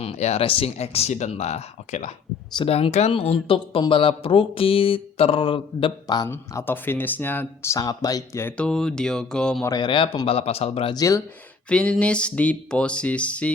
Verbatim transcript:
ya racing accident lah, oke lah. Sedangkan untuk pembalap rookie terdepan atau finishnya sangat baik, yaitu Diogo Moreira, pembalap asal Brazil, finish di posisi